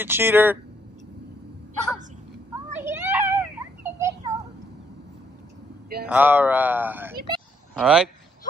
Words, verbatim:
cheater. Oh, here. All right. All right.